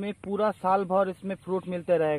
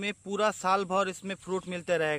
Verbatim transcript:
में पूरा साल भर इसमें फ्रूट मिलते रहेगा।